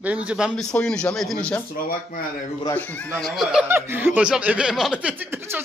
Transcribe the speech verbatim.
Benim iyice ben bir soyunacağım, edineceğim. Kusura bakma yani evi bıraktım falan ama yani. Hocam evi emanet ettikleri çocuk.